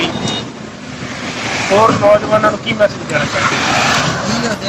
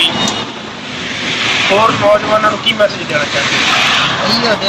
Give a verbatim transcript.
ਹੋਰ ਨੌਜਵਾਨਾਂ ਨੂੰ ਕੀ ਮੈਸੇਜ ਦੇਣਾ ਚਾਹੁੰਦੇ ਹੋ?